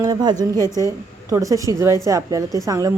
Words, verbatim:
चांगलं भाजून घ्यायचं आहे, थोडंसं शिजवायचं आहे आपल्याला, ते चांगलं